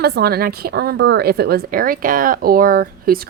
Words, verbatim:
Amazon, and I can't remember if it was Erica or who